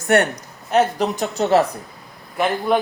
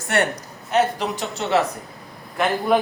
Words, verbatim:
একদম চকচকে আছে গাড়িগুলা